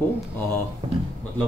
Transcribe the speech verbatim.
어 मतलब